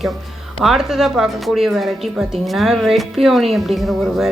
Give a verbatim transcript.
அடுத்ததாக பார்க்கக்கூடிய வெரைட்டி பார்த்திங்கன்னா ரெட் பியோனி அப்படிங்கிற ஒரு வெரைட்டி